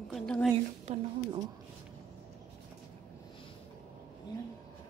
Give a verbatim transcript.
Ganda ngayon ang panahon, oh. Ayan.